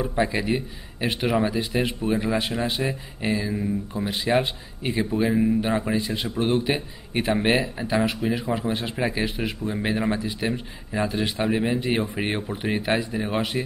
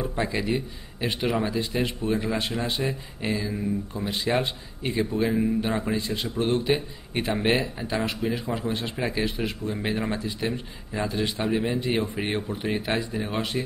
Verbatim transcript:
perquè allí estos al mateix temps puguen relacionar-se en comercials i que puguen donar a conèixer el seu producte, i també tant les cuines com els comercials perquè estos es puguen vendre al mateix temps en altres establiments i oferir oportunitats de negoci